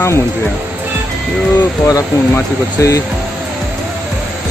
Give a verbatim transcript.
हुन्थ्यो यहाँ। यो परको माथिको चाहिँ